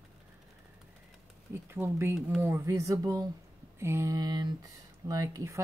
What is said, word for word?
it will be more visible. And like if